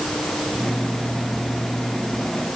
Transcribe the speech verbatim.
(no speech)